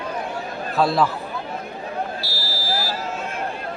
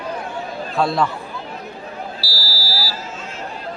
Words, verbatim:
Khalna.